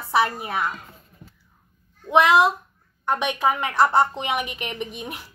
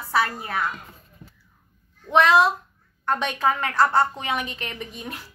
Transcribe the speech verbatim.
rasanya. Well, abaikan make up aku yang lagi kayak begini.